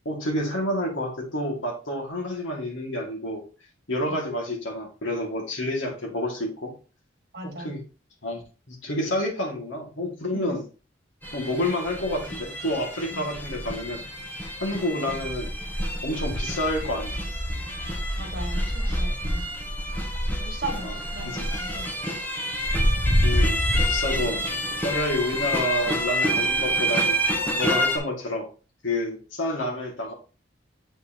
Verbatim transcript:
어, 되게 살만할 것 같아. 또 맛도 한 가지만 있는 게 아니고 여러 가지 맛이 있잖아. 그래서 뭐 질리지 않게 먹을 수 있고. 어, 맞아. 되게, 아, 되게 싸게 파는구나. 어, 그러면 어, 먹을만 할 것 같은데. 또 아프리카 같은 데 가면은 한국 라면은 엄청 비쌀 거 아니야. 맞아. 엄청 비싸. 비싼 거. 그래서 음, 비싸도 차라리 우리나라 라면 먹는 것보다 너가 했던 것처럼 그 싼 라면에다가